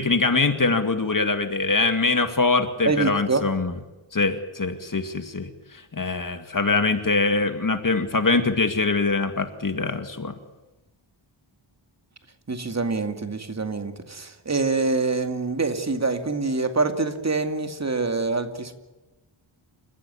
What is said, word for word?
tecnicamente è una goduria da vedere, è meno forte, Hai però visto? insomma, sì, sì, sì, sì, sì. Eh, fa veramente una pi- fa veramente piacere vedere una partita sua. Decisamente, decisamente. E, beh, sì, dai, quindi a parte il tennis, eh, altri